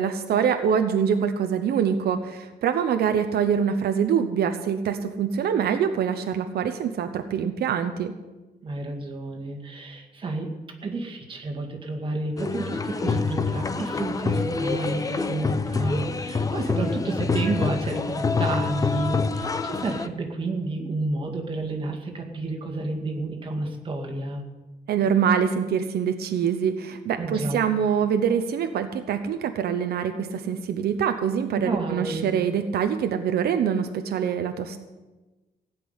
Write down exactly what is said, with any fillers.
La storia o aggiunge qualcosa di unico. Prova magari a togliere una frase dubbia, se il testo funziona meglio puoi lasciarla fuori senza troppi rimpianti. Hai ragione. Sai, è difficile a volte trovare proprio il giusto equilibrio tra essenzialismo e spontaneità, poi soprattutto se tengo a certi dettagli. Ci sarebbe quindi un modo per allenarsi a capire cosa rende unica una storia? È normale sentirsi indecisi. Beh, Eh già, possiamo vedere insieme qualche tecnica per allenare questa sensibilità, così impari a dai. riconoscere i dettagli che davvero rendono speciale la tua storia.